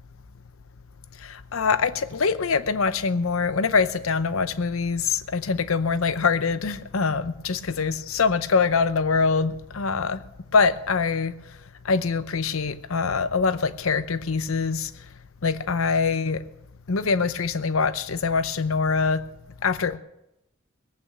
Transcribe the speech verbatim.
Uh, I t lately I've been watching more, whenever I sit down to watch movies, I tend to go more lighthearted, um, just because there's so much going on in the world. Uh, but I, I do appreciate uh, a lot of like character pieces. Like I, the movie I most recently watched is I watched Anora after